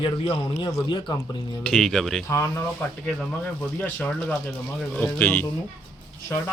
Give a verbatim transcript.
Air ਦੀਆਂ ਹੋਣਗੀਆਂ ਵਧੀਆ ਕੰਪਨੀ ਦੀਆਂ। ਠੀਕ ਆ ਵੀਰੇ। ਥਾਨ ਨਾਲੋਂ ਕੱਟ ਕੇ ਦਵਾਂਗੇ, ਵਧੀਆ ਸ਼ਰਟ ਲਗਾ ਕੇ ਦਵਾਂਗੇ ਵੀਰੇ ਤੁਹਾਨੂੰ ਸ਼ਰਟ